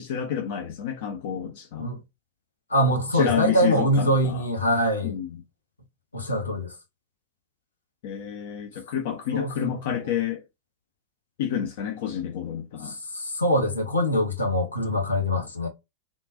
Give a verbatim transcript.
してるわけでもないですよね、観光地が。うん、あ、もうそうです。大体もう海沿いに、はい、うん。おっしゃる通りです。えー、じゃあ車、みんな車借りて行くんですかね、個人で行動だったら。そうですね、個人で行く人はもう車借りてますね。